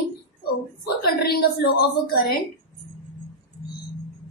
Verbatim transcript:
for controlling the flow of a current.